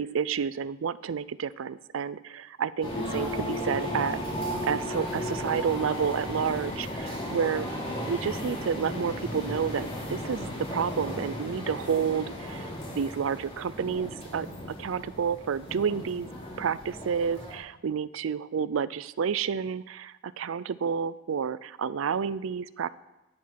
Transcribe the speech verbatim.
these issues and want to make a difference. And I think the same could be said at, at so, a societal level at large, where we just need to let more people know that this is the problem, and we need to hold these larger companies uh, accountable for doing these practices. We need to hold legislation accountable for allowing these practices